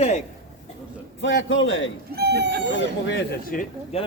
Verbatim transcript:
Twoja kolej. Mogę powiedzieć.